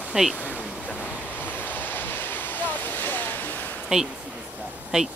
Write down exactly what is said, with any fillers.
はいはいはい